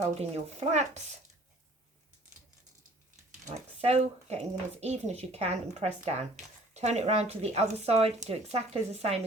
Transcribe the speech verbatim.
folding your flaps like so, getting them as even as you can and press down. Turn it around to the other side, do exactly the same